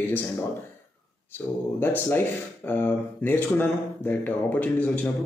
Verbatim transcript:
pages and all. So that's life. Uh, నేర్చుకున్నాను that opportunities వచ్చినప్పుడు